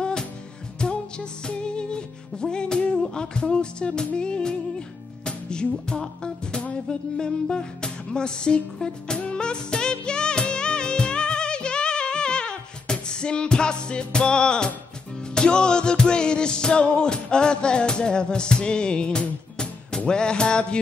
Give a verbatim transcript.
Don't you see, when you are close to me, you are a private member, my secret and my savior. Yeah, yeah, yeah, yeah. It's impossible. You're the greatest show Earth has ever seen. Where have you